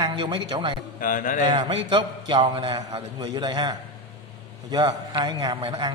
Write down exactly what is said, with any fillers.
ăn vô mấy cái chỗ này. Rồi nói đi. À, mấy cái cớp tròn này nè, à, định vị vô đây ha. Được chưa? Hai cái ngàm này nó ăn